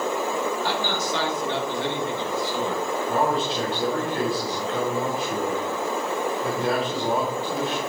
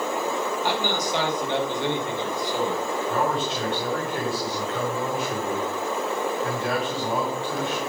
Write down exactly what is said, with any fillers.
I've not sized it up as anything of the sort. Roberts checks every case as a cut along shore and dashes off to the shore.